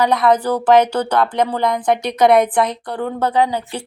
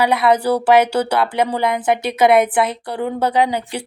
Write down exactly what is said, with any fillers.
मला हा जो उपाय तो तो आपल्या मुलांसाठी करायचा आहे. करून बघा नक्कीच